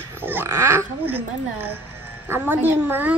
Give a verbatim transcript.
Ya. Kamu di mana? Kamu di mana?